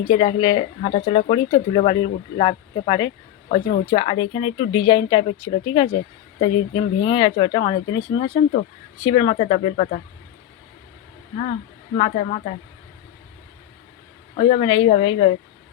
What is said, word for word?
নিচে রাখলে হাঁটাচলা করি তো ধুলোবালি লাগতে পারে, ওই জন্য উঁচু। আর এখানে একটু ডিজাইন টাইপের ছিল, ঠিক আছে, তো ভেঙে গেছে ওটা। অনেক দিনের সিংহাসন তো, শিবের মাথায় দাও বেলপাতা, হ্যাঁ মাথায় মাথায়, ওইভাবে না এইভাবে এইভাবে